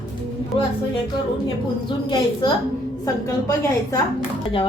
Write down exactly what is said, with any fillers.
असं हे करून हे पुंजून घ्यायचं, संकल्प घ्यायचा.